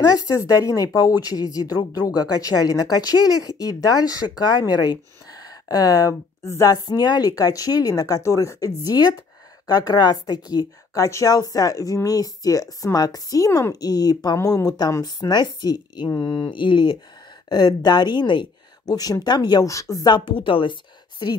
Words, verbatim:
Настя с Дариной по очереди друг друга качали на качелях, и дальше камерой э, засняли качели, на которых дед как раз-таки качался вместе с Максимом и, по-моему, там с Настей или э, Дариной. В общем, там я уж запуталась среди